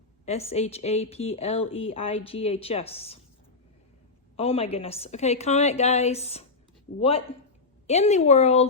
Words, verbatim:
S H A P L E I G H S. Oh my goodness. Okay, comment, guys. What in the world